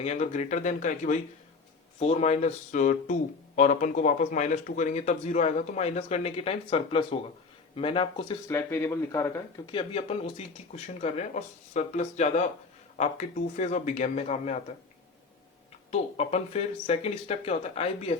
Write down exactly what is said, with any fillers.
अगर greater than का है कि भाई फोर माइनस टू और अपन को वापस माइनस टू करेंगे तब जीरो आएगा, तो माइनस करने के टाइम सरप्लस होगा। मैंने आपको सिर्फ सिलेक्ट वेरिएबल लिखा रखा है क्योंकि अभी अपन उसी की क्वेश्चन कर रहे हैं और सरप्लस ज्यादा आपके टू फेज और बिगेम में काम में आता है। तो अपन फिर सेकंड स्टेप क्या होता है, आई बी एफ